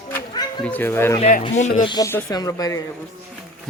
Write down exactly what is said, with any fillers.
বিজয় ভাইয়ের নাম মুন্ডা পড়তেছে আমরা বাইরে বসে